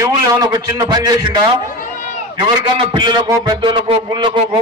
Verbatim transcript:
ఊళ్ళో ఏమైనా ఒక చిన్న పని చేసిండా? ఎవరికన్నా పిల్లలకో పెద్దోళ్ళకో గుళ్ళకో